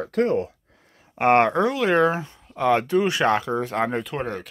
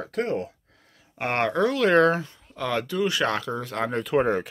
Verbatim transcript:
too. Uh, earlier, uh, DualShockers on their Twitter account